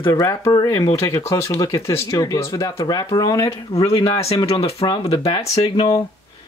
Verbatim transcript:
the wrapper, and we'll take a closer look at this steelbook. Without the wrapper on it, really nice image on the front with the bat signal.